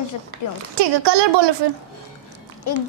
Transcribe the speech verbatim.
सकती हूँ। ठीक है, कलर बोलो फिर। एक